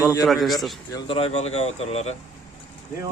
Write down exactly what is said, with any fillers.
Balıklar arkadaşlar. Yıldıray balık avatarları.